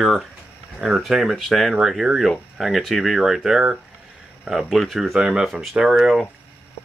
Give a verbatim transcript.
Your entertainment stand right here. You'll hang a T V right there. Uh, Bluetooth A M F M stereo.